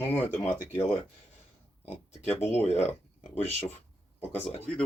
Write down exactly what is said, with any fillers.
основної тематики, але от таке було, я вирішив показати.